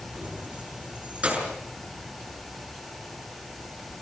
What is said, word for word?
(no speech)